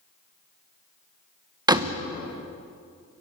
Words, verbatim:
(no speech)